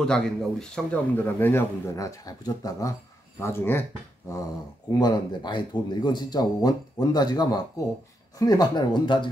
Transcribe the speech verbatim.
소작인가 우리 시청자분들이나 매니아분들이나 잘 보셨다가 나중에 어, 공부하는데 많이 도움돼. 이건 진짜 원, 원다지가 맞고 흔히 말하는 원다지